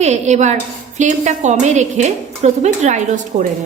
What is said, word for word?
এবার ফ্লেমটা কমে রেখে প্রথমে ড্রাই রোস্ট করে নেব।